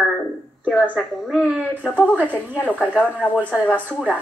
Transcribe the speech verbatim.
¿Qué vas a comer? Lo poco que tenía lo cargaba en una bolsa de basura.